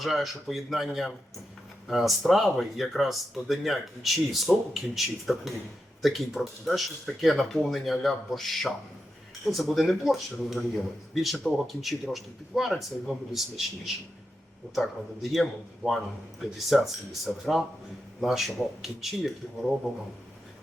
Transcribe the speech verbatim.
Вважаю, що поєднання страви, якраз додання кільчі, соку кільчі в такий, такий продукт, да, щось таке наповнення а-ля борща. Ну, це буде не борщ, розуміло. Більше того, кільчі трошки підвариться і воно буде смачніше. Отак ми додаємо буквально п'ятдесят-сімдесят грам нашого кільчі, який ми робимо